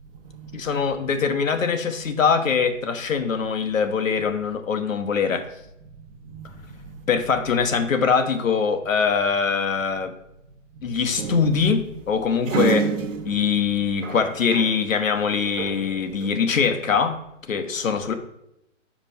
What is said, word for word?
Ci sono determinate necessità che trascendono il volere o non- o il non volere. Per farti un esempio pratico, eh, gli studi o comunque i quartieri, chiamiamoli, di ricerca, che sono sul